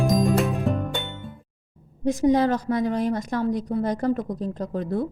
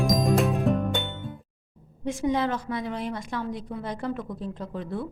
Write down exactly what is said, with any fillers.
बिस्मिल्लाहिर्रहमानिर्रहीम, अस्सलाम वालेकुम, welcome to cooking truck Urdu.